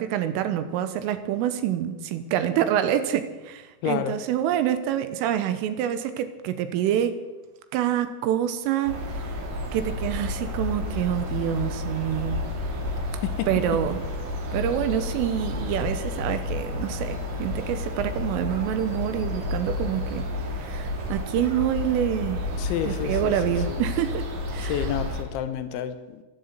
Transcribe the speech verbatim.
que calentar, no puedo hacer la espuma sin, sin calentar la leche. Claro. Entonces, bueno, está bien, ¿sabes? Hay gente a veces que, que te pide cada cosa que te quedas así como que, oh Dios mío. Pero, pero bueno, sí, y a veces, ¿sabes? Que, no sé, gente que se para como de muy mal humor y buscando como que a quién hoy le, sí, le sí, friego sí, la sí, vida. Sí, sí, no, totalmente.